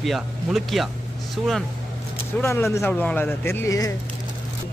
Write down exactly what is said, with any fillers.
பியா முழுக்கியா Sudan சூடான்லேருந்து சாப்பிடுவாங்களா இதை தெரியலையே.